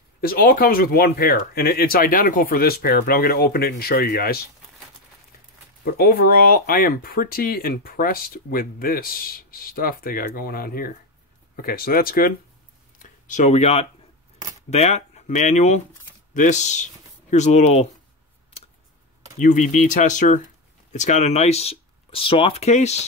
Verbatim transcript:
This all comes with one pair, and it's identical for this pair, but I'm going to open it and show you guys. But overall, I am pretty impressed with this stuff they got going on here. Okay, so that's good. So we got that manual. This, here's a little U V B tester. It's got a nice soft case.